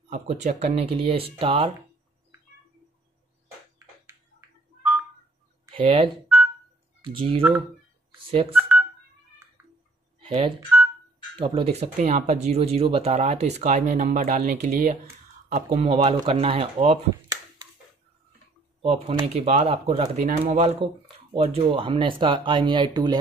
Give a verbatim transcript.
आपको चेक करने के लिए star has zero six has, तो आप लोग देख सकते हैं यहाँ पर जीरो जीरो बता रहा है। तो स्काई में नंबर डालने के लिए आपको मोबाइल को करना है ऑफ। ऑफ होने के बाद आपको रख देना है मोबाइल को, और जो हमने इसका I M E I tool है